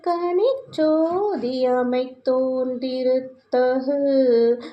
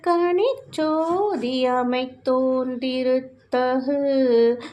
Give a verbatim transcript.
கனிச்சோதியமைத் தோன்றிருத்தகு